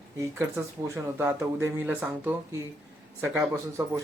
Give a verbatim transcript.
इकडचंच पोषण होतं. आता उद्या मीला सांगतो की सकाळपासूनचा पोषण